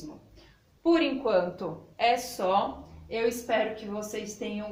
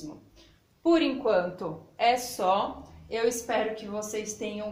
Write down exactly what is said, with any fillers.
Por enquanto é só. Eu espero que vocês tenham